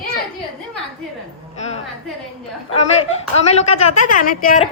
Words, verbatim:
અમે અમે લોકો જતા હતા ને ત્યારે